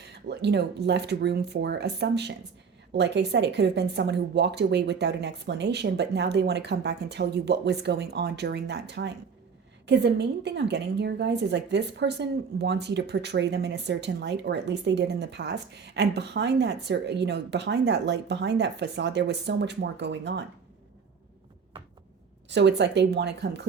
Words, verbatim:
you know, left room for assumptions. Like I said, it could have been someone who walked away without an explanation, but now they want to come back and tell you what was going on during that time. Because the main thing I'm getting here, guys, is like this person wants you to portray them in a certain light, or at least they did in the past. And behind that, you know, behind that light, behind that facade, there was so much more going on. So it's like they want to come clean.